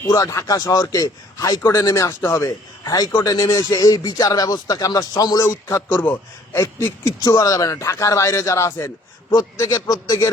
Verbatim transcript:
পুরা ঢাকা শহরকে হাইকোর্টে নেমে আসতে হবে। হাইকোর্টে নেমে এসে এই বিচার ব্যবস্থাকে আমরা সমূলে উৎখাত করব। একটি কিচ্ছু করা যাবে না। ঢাকার বাইরে যারা আছেন প্রত্যেকে প্রত্যেকের